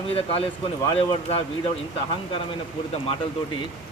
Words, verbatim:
మీద కాలేసుకొని వాడేవాడురా వీడెవడు ఇంత అహంకారమైన పూరిత మాటలతోటి